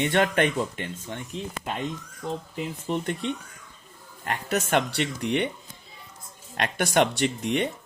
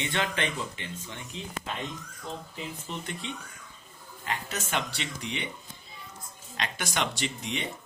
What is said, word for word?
major type of tense মানে কি, type of tense বলতে কি, একটা সাবজেক্ট দিয়ে একটা সাবজেক্ট দিয়ে